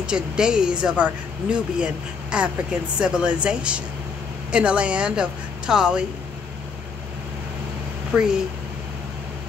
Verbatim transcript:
ancient days of our Nubian African civilization in the land of Tawi, pre